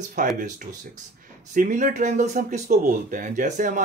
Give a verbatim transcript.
Five is to six. Similar triangles हम किसको बोलते हैं? जैसे हमारे